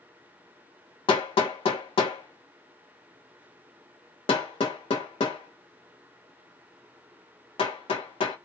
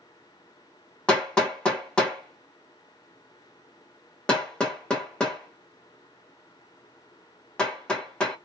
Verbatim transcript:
(no speech)